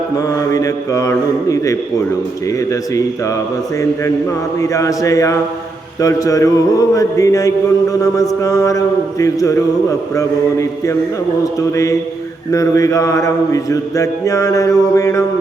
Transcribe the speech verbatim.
ആത്മാവിനെ കാണുന്നിതെപ്പോഴും ചേതസി താപസേന്ദ്രന്മാർ നിരാശയാ തൽസ്വരൂപത്തിനായി കൊണ്ടു നമസ്കാരം ചിൽസ്വരൂപ പ്രഭോ നിത്യം നമോസ്തുതേ നിർവികാരം വിശുദ്ധജ്ഞാനരൂപിണം